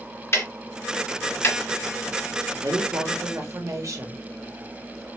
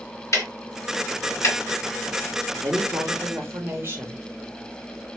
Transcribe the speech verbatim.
Ready for the Reformation.